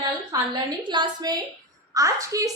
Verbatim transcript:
Khan learning class में आज की